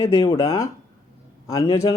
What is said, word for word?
దేవుడా అన్యజన